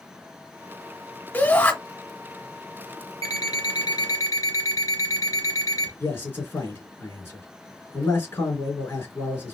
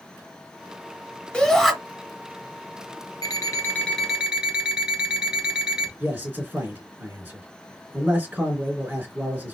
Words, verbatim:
Yes, it's a fight, I answered. Unless Conway will ask Wallace's